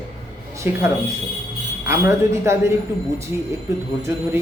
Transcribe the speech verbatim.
শেখার অংশ। আমরা যদি তাদের একটু বুঝি, একটু ধৈর্য ধরি,